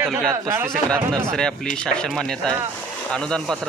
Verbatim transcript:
तालुक्यात पस्तीस एकरात नर्सरी आपली शासन मान्यता आहे, अनुदान पात्र